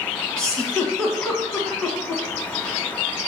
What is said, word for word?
(no speech)